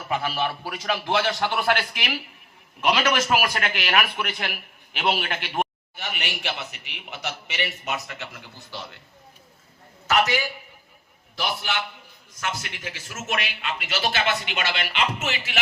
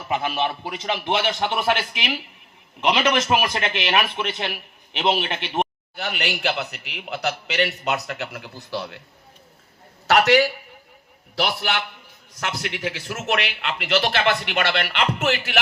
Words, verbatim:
প্রাধান্য আরোপ করেছিলাম। দু হাজার সতেরো সালের scheme government of West Bengal সেটাকে এনহান্স করেছেন এবং এটাকে দু হাজার লেইং ক্যাপাসিটি অর্থাৎ পেরেন্টস বার্সটাকে আপনাকে বুঝতে হবে। তাতে দশ লাখ সাবসিডি থেকে শুরু করে আপনি যত ক্যাপাসিটি বাড়াবেন আপ টু এইটি লাখ